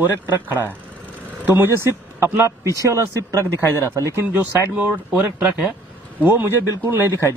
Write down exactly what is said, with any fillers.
और एक ट्रक खड़ा है, तो मुझे सिर्फ अपना पीछे वाला सिर्फ ट्रक दिखाई दे रहा था, लेकिन जो साइड में और एक ट्रक है वो मुझे बिल्कुल नहीं दिखाई